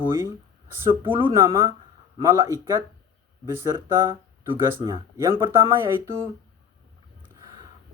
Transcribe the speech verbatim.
sepuluh nama malaikat beserta tugasnya. Yang pertama yaitu